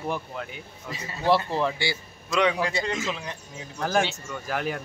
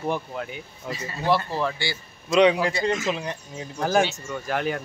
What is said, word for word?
குவா குவாடே ஓகே குவா குவாடே ப்ரோ உங்க எக்ஸ்பீரியன்ஸ் சொல்லுங்க. நீங்க நல்லா இருந்துச்சு ப்ரோ, ஜாலியா